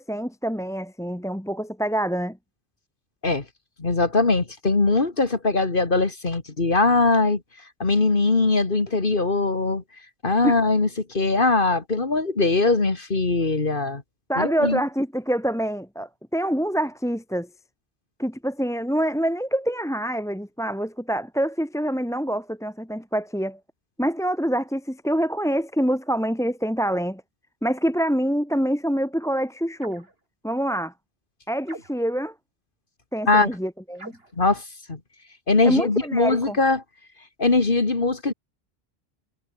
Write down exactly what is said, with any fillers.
adolescente também, assim, tem um pouco essa pegada, né? É, exatamente. Tem muito essa pegada de adolescente, de ai, a menininha do interior, ai, não sei o quê. Ah, pelo amor de Deus, minha filha. Sabe outro artista que eu também... Tem alguns artistas que, tipo assim, não é, não é nem que eu tenha raiva de, tipo, ah, vou escutar. Taylor Swift eu realmente não gosto, eu tenho uma certa antipatia. Mas tem outros artistas que eu reconheço que musicalmente eles têm talento, mas que pra mim também são meio picolé de chuchu. Vamos lá. Ed Sheeran tem essa ah, energia também. Nossa, energia é de genérico. música, energia de música